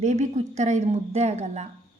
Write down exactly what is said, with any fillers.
Baby ಕುಚ್ಚು ಥರ ಇದು ಮುದ್ದೆ ಆಗಲ್ಲ.